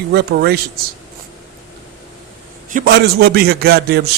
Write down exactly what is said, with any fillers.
reparations. He might as well be a goddamn